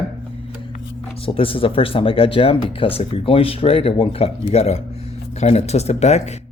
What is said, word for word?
So this is the first time I got jammed, because if you're going straight, it won't cut. You gotta kind of twist it back